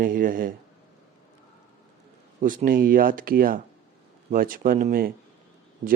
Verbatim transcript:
नहीं रहे। उसने याद किया बचपन में